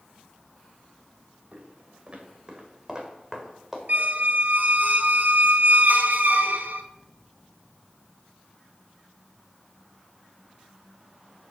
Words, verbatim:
(no speech)